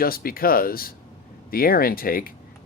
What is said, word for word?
just because the air intake